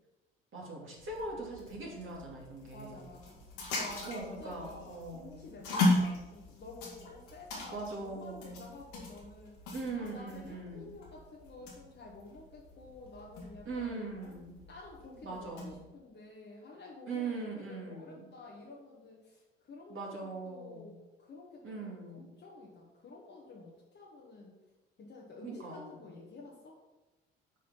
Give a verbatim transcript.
맞아. 식생활도 사실 되게 중요하잖아 이런 게. 맞아. 어, 그러니까. 어. 맞아. 음. 음. 같은 거 좀 잘 못 먹겠고 나는 그냥 음. 다른 고기 먹고 싶은데 하려고 음. 어렵다 이러면은 그런 맞아. 것도 그런 게 좀 음. 걱정이다. 그런 건 좀 어떻게 하면은 괜찮을까? 음식 그러니까. 같은 거 얘기해봤어?